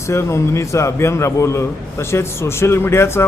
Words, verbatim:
नोंदणीचं अभियान राबवलं, तसेच सोशल मीडियाचा